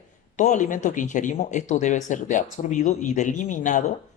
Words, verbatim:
Todo alimento que ingerimos, esto debe ser de absorbido y de eliminado